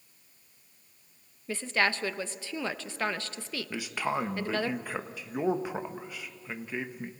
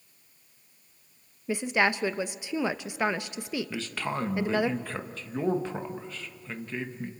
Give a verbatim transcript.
Missus Dashwood was too much astonished to speak, It's time and that another you kept your promise and gave me